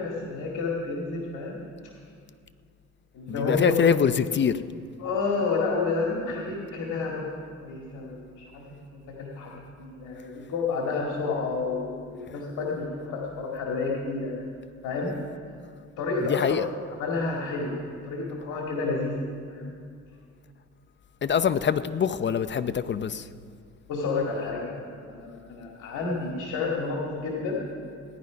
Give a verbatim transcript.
بس ان هي كده بتنزل، فاهم؟ اللي بيبقى فيها هو فليفرز كتير. اه لا، وبعدين بيخليك كده نومك كويسه، ومش حاسس ان انت اكلت حاجه تقيله، وبتجوع بعدها بسرعه، وفي نفس الوقت مش بتحرق سعرات حراريه كتيره، فاهم؟ دي طريقه اصلا حقيقة. عملها حلوه، طريقه طبخها كده لذيذه، فاهم؟ انت اصلا بتحب تطبخ ولا بتحب تاكل بس؟ بص اقول لك على حاجه، انا انا عندي الشغف ان انا اطبخ جدا،